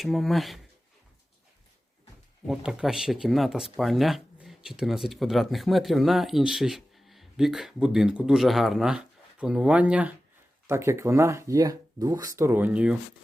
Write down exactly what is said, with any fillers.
Ми. Ось така ще кімната, спальня. чотирнадцять квадратних метрів на інший бік будинку. Дуже гарне планування, так як вона є двохсторонньою.